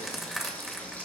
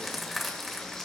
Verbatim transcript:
(no speech)